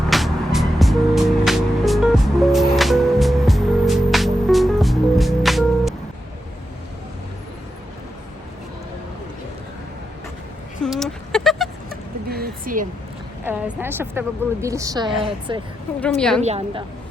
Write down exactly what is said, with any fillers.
Тобі ці, знаєш, в тебе було більше цих рум'ян. рум'ян да.